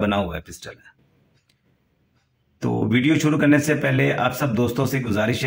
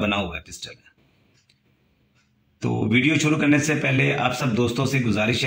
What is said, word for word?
बना हुआ है पिस्टल है। तो वीडियो शुरू करने से पहले आप सब दोस्तों से गुजारिश